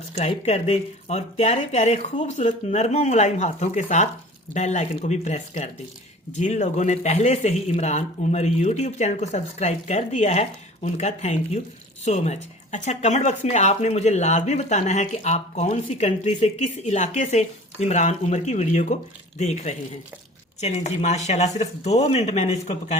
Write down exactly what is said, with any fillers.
Subscribe कर दे और प्यारे प्यारे खूबसूरत नरमो मुलायम हाथों के साथ बेल आइकन को भी प्रेस कर दे। जिन लोगों ने पहले से ही इमरान उमर यूट्यूब चैनल को सब्सक्राइब कर दिया है उनका थैंक यू सो मच। अच्छा, कमेंट बॉक्स में आपने मुझे लाजमी बताना है कि आप कौन सी कंट्री से, किस इलाके से इमरान उमर की वीडियो को देख रहे हैं। चलें जी, माशाल्लाह सिर्फ दो मिनट मैंने इसको पकाया।